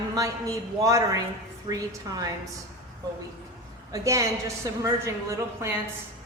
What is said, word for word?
might need watering three times a week. Again, just submerging little plants